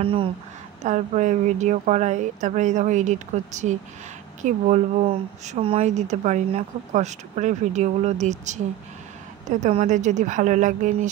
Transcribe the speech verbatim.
বানানো, তারপরে ভিডিও করাই, তারপরে এই দেখো এডিট করছি। কি বলবো, সময় দিতে পারি না, খুব কষ্ট করে ভিডিওগুলো দিচ্ছি। তো তোমাদের যদি ভালো লাগে